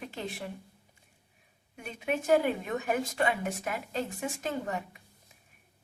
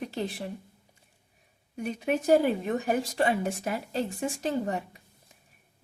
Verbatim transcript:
Classification. Literature review helps to understand existing work.